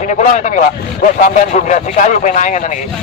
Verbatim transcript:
Ini pulang itu nih Pak. Buat sampean Bunda Kayu pengen naik ngene iki.